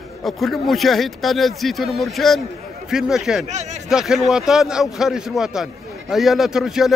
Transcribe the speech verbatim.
كل مشاهد قناة زيتون مرجان في المكان داخل الوطن أو خارج الوطن. هيا لا ترجع